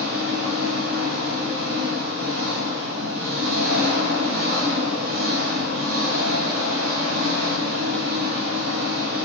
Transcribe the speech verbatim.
(no speech)